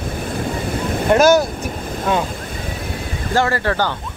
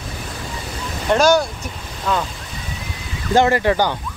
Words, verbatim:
എടാ ആ ഇതവിടെ ഇട്ടോ കേട്ടോ.